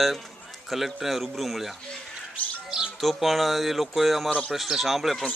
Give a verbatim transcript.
કલેક્ટરને રૂબરૂ મળ્યા તો પણ એ લોકોએ અમારા પ્રશ્ન સાંભળે પણ